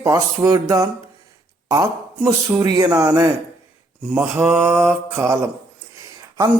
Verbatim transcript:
Password தான் ஆத்ம சூரியனான மகா காலம். அந்த